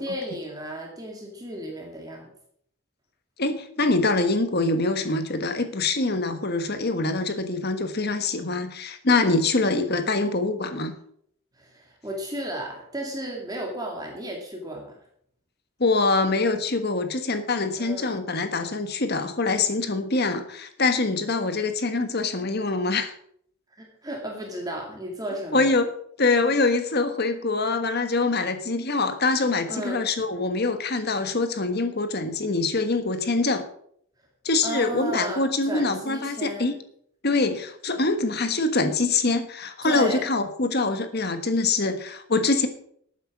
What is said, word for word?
电影啊、电视剧里面的样子。哎，那你到了英国有没有什么觉得哎不适应的，或者说哎我来到这个地方就非常喜欢？那你去了一个大英博物馆吗？我去了，但是没有逛完。你也去过吗？我没有去过，我之前办了签证，嗯，本来打算去的，后来行程变了。但是你知道我这个签证做什么用了吗？不知道你做什我有，么。对，我有一次回国，完了之后买了机票。当时我买机票的时嗯，候，我没有看到说从英国转机你需要英国签证。就是我买过啊，之后呢，忽然转机发现，哎，签。对，我说嗯，怎么还需要转机签？后来我就对，看我护照，我说，哎呀，真的是我之前。